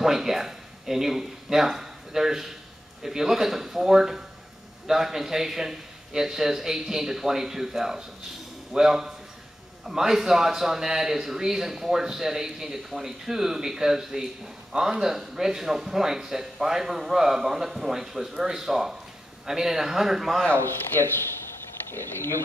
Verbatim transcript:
point gap. And you, now, there's, if you look at the Ford documentation, it says eighteen to twenty-two thousandths. Well, my thoughts on that is the reason Ford said eighteen to twenty-two, because the, on the original points, that fiber rub on the points was very soft. I mean, in one hundred miles, it's, it, you